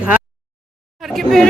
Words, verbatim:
Herkese